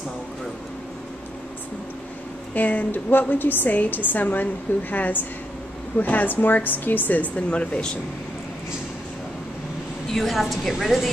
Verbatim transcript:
small group. And what would you say to someone who has who has more excuses than motivation? You have to get rid of the